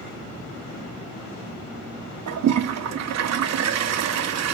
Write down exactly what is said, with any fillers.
(no speech)